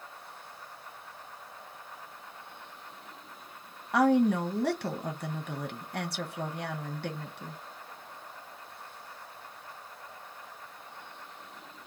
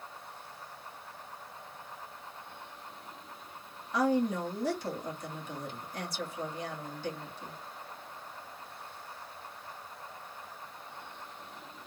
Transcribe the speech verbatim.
I know little of the nobility, answered Floriano indignantly.